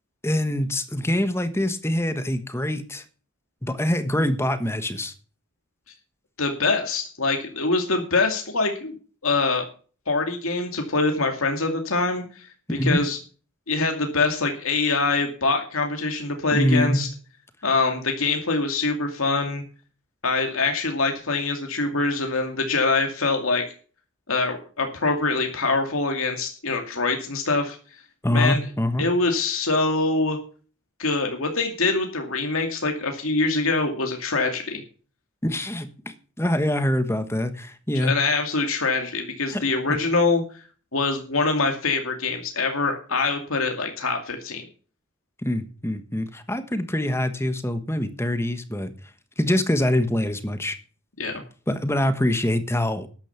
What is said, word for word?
And games like this, it had a great, but it had great bot matches. The best. Like it was the best like uh party game to play with my friends at the time hmm because it had the best like A I bot competition to play hmm against. Um, the gameplay was super fun. I actually liked playing as the troopers, and then the Jedi felt like uh, appropriately powerful against, you know, droids and stuff. Uh-huh. Man, Uh-huh. it was so good. What they did with the remakes like a few years ago was a tragedy. Ah, yeah, I heard about that. Yeah. An absolute tragedy because the original was one of my favorite games ever. I would put it like top fifteen. Mm-hmm. I put it pretty high too, so maybe thirties, but just because I didn't play it as much. Yeah. But but I appreciate how